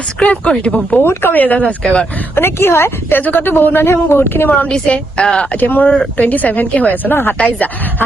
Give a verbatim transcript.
Subscribe কৰি দিব, বহুত কমি আছে সাবস্ক্ৰাইবাৰ। মানে কি হয়, ফেচবুকতো বহুত মানুহে মোক বহুতখিনি মৰম দিছে। এতিয়া মোৰ টুৱেণ্টি ছেভেন কে হৈ আছে ন, সাতাইশ যা